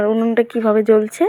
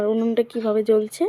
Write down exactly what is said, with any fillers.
উনুনটা কিভাবে জ্বলছে।